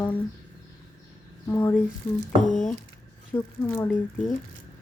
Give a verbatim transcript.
মরিচ দিয়ে শুকনো মরিচ দিয়ে